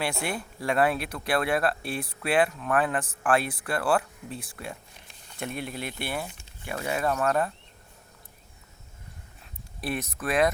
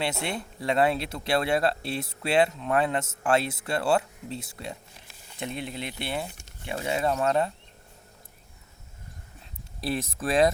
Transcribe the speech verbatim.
में से लगाएंगे तो क्या हो जाएगा, ए स्क्वायर माइनस आई स्क्वायर और बी स्क्वायर। चलिए लिख लेते हैं, क्या हो जाएगा हमारा ए स्क्वायर